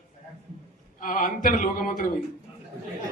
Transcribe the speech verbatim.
అంతటి లోకమంత్రం ఇది.